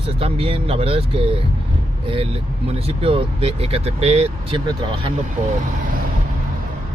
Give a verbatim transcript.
Están bien, la verdad es que el municipio de Ecatepec siempre trabajando por